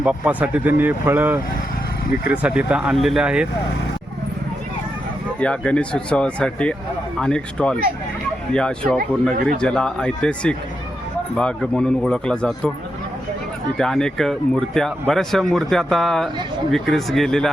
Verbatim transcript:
बाप्पासाठी त्यांनी फळं विक्रीसाठी इथं आणलेले आहेत. या गणेश उत्सवासाठी अनेक स्टॉल या शिवापूर नगरी, ज्याला ऐतिहासिक भाग म्हणून ओळखला जातो, इथे अनेक मूर्त्या, बऱ्याचशा मूर्त्या आता विक्रीस गेलेल्या